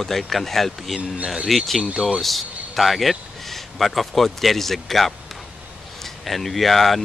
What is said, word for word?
that it can help in uh, reaching those targets, but of course there is a gap, and we are